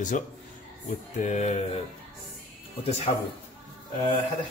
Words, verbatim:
تزق وت... وتسحبه.